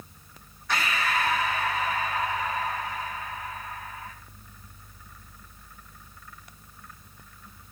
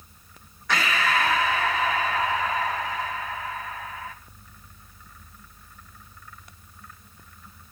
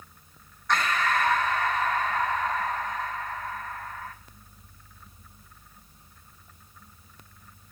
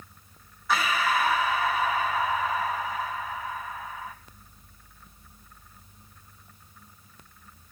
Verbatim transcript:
(no speech)